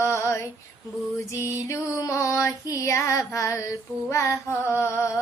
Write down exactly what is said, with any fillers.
বুজিলো মই হিয়া ভাল পোৱা হয়।